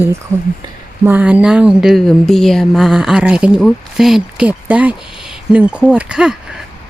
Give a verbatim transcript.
มีคนมานั่งดื่มเบียร์มาอะไรกันอยู่แฟนเก็บได้หนึ่งขวดค่ะ